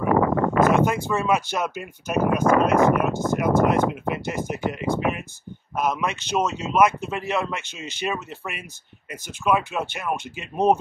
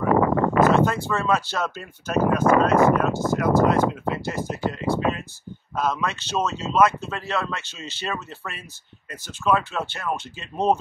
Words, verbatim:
So thanks very much, uh, Ben, for taking us today. So our today's been a fantastic uh, experience. Uh, make sure you like the video, make sure you share it with your friends, and subscribe to our channel to get more videos.